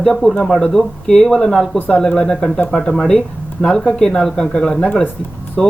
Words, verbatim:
ಪೂರ್ಣ ಮಾಡೋದು ಕೇವಲ ನಾಲ್ಕು ಸಾಲುಗಳನ್ನು ಕಂಠಪಾಠ ಮಾಡಿ ನಾಲ್ಕಕ್ಕೆ ನಾಲ್ಕು ಅಂಕಗಳನ್ನು ಗಳಿಸಿ. ಸೊ